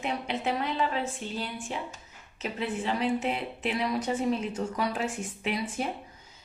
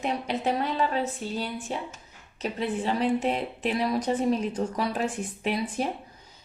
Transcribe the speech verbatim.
El tema de la resiliencia, que precisamente tiene mucha similitud con resistencia,